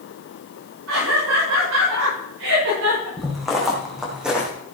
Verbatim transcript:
(no speech)